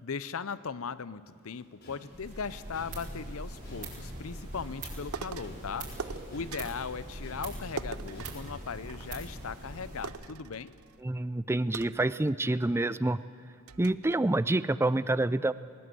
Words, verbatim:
Deixar na tomada muito tempo pode desgastar a bateria aos poucos, principalmente pelo calor, tá? O ideal é tirar o carregador quando o aparelho já está carregado, tudo bem? Hum, entendi, faz sentido mesmo. E tem alguma dica para aumentar a vida